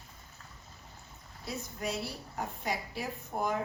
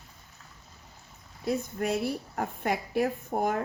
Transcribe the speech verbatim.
is very effective for